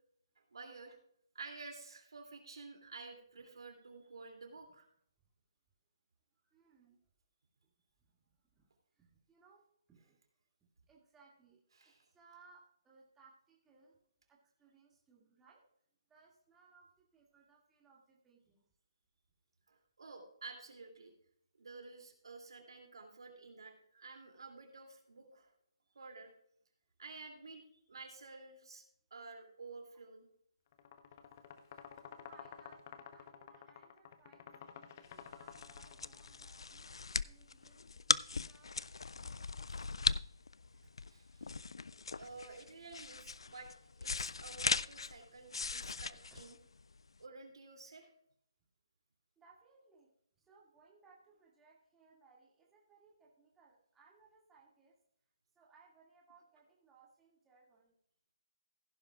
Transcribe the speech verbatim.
Weird. I guess for fiction, I prefer to hold the book. Hmm. You know, exactly. It's a, uh tactical experience too, right? The smell of the paper, the feel of the pages. Oh, absolutely. There is a certain comfort in that. I'm a bit of book hoarder. I admit myself are overflowing. Mine are too. I think the ends are quite lonely. It's not all about the immediate stuff. Uh, it really is, but it's a way to cycle things back in, wouldn't you say? Definitely. So, going back to Project Hail Mary, is it very technical? I'm not a scientist, so I worry about getting lost in jargon.